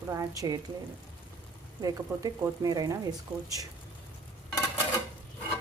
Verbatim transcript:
ఇప్పుడు యాడ్ చేయట్లేదు, లేకపోతే కొత్తిమీర అయినా వేసుకోవచ్చు.